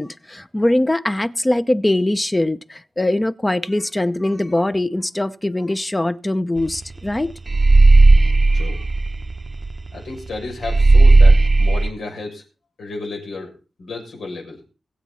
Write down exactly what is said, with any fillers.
Moringa acts like a daily shield, uh, you know, quietly strengthening the body instead of giving a short term boost, right? True. I think studies have shown that moringa helps regulate your blood sugar level.